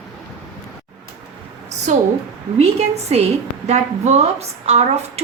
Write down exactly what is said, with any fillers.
So we can say that verbs are of two